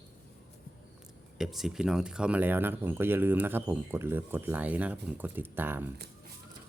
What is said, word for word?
เอฟ ซี พี่น้องที่เข้ามาแล้วนะครับผมก็อย่าลืมนะครับผมกดเลิฟกดไลค์นะครับผมกดติดตาม